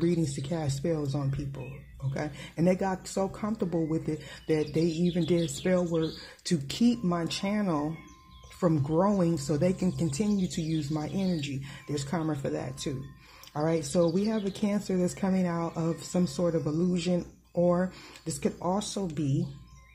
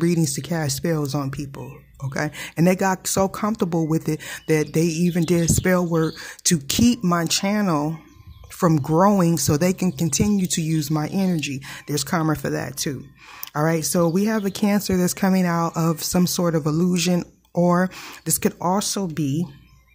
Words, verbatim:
readings to cast spells on people. Okay, and they got so comfortable with it that they even did spell work to keep my channel from growing so they can continue to use my energy. There's karma for that too. All right, so we have a Cancer that's coming out of some sort of illusion, or this could also be